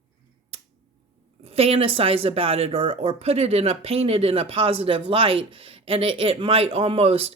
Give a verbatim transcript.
fantasize about it or or put it in a paint it in a positive light, and it, it might almost